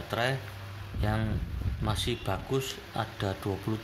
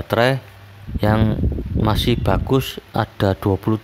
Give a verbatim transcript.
baterai yang masih bagus, ada dua puluh